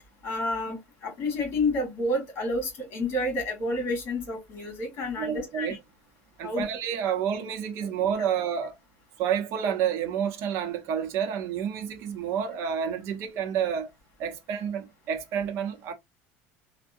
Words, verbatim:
Uh, appreciating the both allows to enjoy the evaluations of music and understand Right. And how to. finally, uh, old music is more uh, joyful and uh, emotional and culture, and new music is more uh, energetic and uh, experiment, experimental